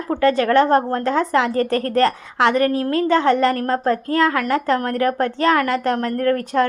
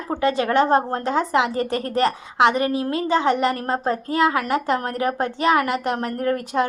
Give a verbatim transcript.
ಪುಟ್ಟ ಜಗಳವಾಗುವಂತಹ ಸಾಧ್ಯತೆ ಇದೆ. ಆದರೆ ನಿಮ್ಮಿಂದ ಅಲ್ಲ, ನಿಮ್ಮ ಪತ್ನಿಯ ಅಣ್ಣ ತಮ್ಮಂದಿರ ಪತಿಯ ಅಣ್ಣ ತಮ್ಮಂದಿರ ವಿಚಾರ